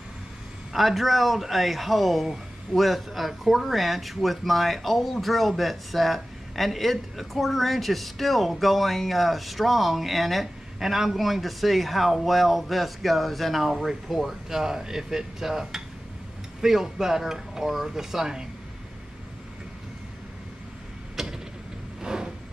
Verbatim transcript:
I drilled a hole with a quarter inch with my old drill bit set, and it a quarter inch is still going uh, strong in it, and I'm going to see how well this goes, and I'll report uh, if it uh, feels better or the same.